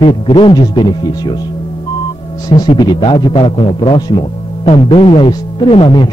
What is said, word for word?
ter grandes benefícios. Sensibilidade para com o próximo também é extremamente